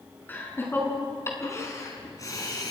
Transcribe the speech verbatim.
No.